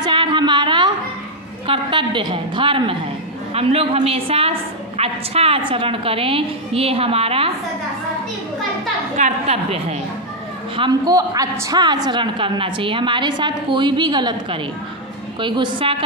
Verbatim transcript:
आचार हमारा कर्तव्य है, धर्म है। हम लोग हमेशा अच्छा आचरण करें, ये हमारा कर्तव्य है। हमको अच्छा आचरण करना चाहिए। हमारे साथ कोई भी गलत करे, कोई गुस्सा